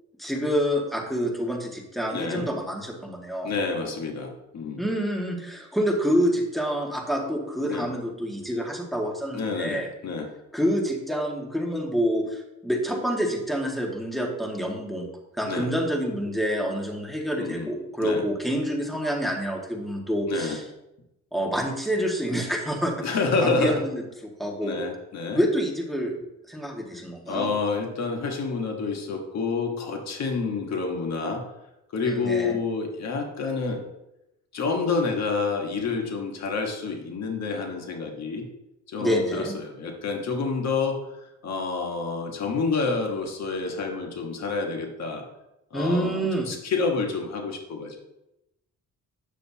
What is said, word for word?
지금 아 그 두 번째 직장이 좀 네. 더 많으셨던 거네요. 네 맞습니다. 음. 음음음. 근데 그 직장 아까 또 네. 그다음에도 또 이직을 하셨다고 네네네. 하셨는데 네. 그 직장 그러면 뭐 매 첫 번째 직장에서의 문제였던 연봉 그러니까 네. 금전적인 문제 어느 정도 해결이 음. 되고 네. 그러고 개인주의 성향이 아니라 어떻게 보면 또 네. 어 많이 친해질 수 있는 그런 관계였는데도 불구하고 네. 네. 왜 또 이직을 생각하게 되신 건가요? 어 일단 회식 문화도 있었고 거친 그런 문화 음 네. 그리고 약간은 '좀 더 내가 일을 좀 잘할 수 있는데.' 하는 생각이 좀 네네. 들었어요. 약간 '조금 더 어 전문가로서의 삶을 좀 살아야 되겠다.' 어 좀 음. 스킬업을 좀 하고 싶어 가지고.